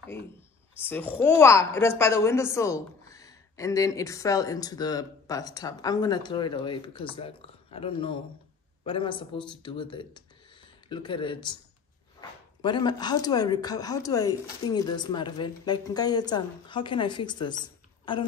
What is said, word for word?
Hey, it was by the windowsill. And then it fell into the bathtub. I'm going to throw it away because, like, I don't know. What am I supposed to do with it? Look at it. What am I, how do I recover? How do I thingy this, Marvin? Like, how can I fix this? I don't know.